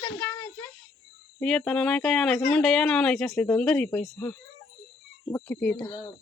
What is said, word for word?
येताना नाही काय आणायचं, मंडई आणायची असली तर घरी पैसा. हा बघ किती येतं.